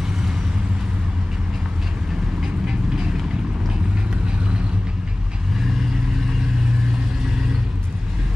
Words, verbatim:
(no speech)